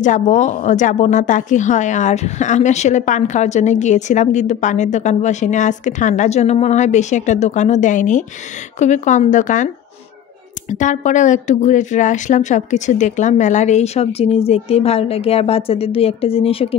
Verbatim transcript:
যাব যাব না তা কি হয়। আর আমি আসলে পান খাওয়ার জন্য গিয়েছিলাম, কিন্তু পানের দোকান বসেনি আজকে, ঠান্ডার জন্য মনে হয় বেশি একটা দোকানও দেয়নি, খুবই কম দোকান। তারপরেও একটু ঘুরে টুরে আসলাম, সব কিছু দেখলাম। মেলার এই সব জিনিস দেখতেই ভালো লাগে, আর বাচ্চাদের দুই একটা জিনিসও